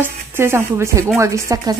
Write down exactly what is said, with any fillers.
제작품을 제공하기 시작한